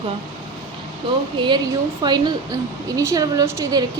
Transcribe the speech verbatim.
तो here u final uh, initial velocity they